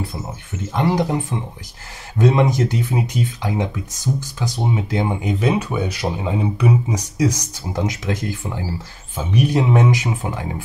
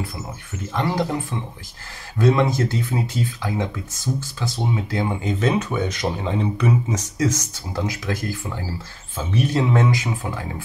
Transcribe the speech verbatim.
von euch, für die anderen von euch, will man hier definitiv einer Bezugsperson, mit der man eventuell schon in einem Bündnis ist, und dann spreche ich von einem Familienmenschen, von einem